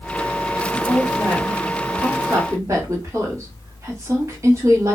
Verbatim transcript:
Old man, propped up in bed with pillows, had sunk into a